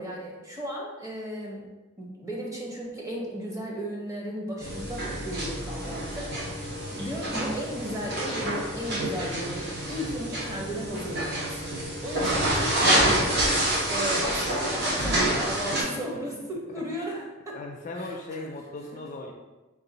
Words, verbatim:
Yani şu an e, benim için çünkü en güzel öğünlerin başında bulunduğum kahvaltı. Diyorum ki en güzel öğün, en güzel öğün, ilk önce kendine hazırlamak. Sonrası kuruyor. Yani sen o şeyin mottosunu o